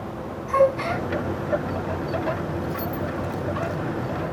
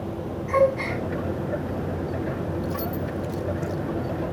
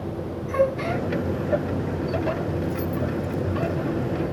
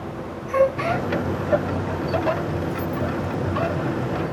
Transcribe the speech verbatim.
(no speech)